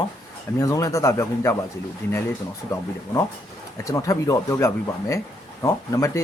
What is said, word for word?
အမြန်ဆုံးလည်းသက်သာပြောင်းခွင့်ကြပါစေလို့ဒီနေ့လေးကျွန်တော်ဆုတောင်းပေးတယ်ပေါ့နော်အဲကျွန်တော်ထပ်ပြီးတော့ပြောပြပေးပါမယ်နော်နံပါတ်